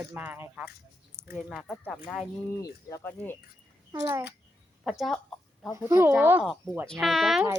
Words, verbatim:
เรียนมาไงครับเรียนมาก็จำได้นี่แล้วก็นี่อะไรพระเจ้าพระพุทธเจ้าออกบวชไงเจ้าชาย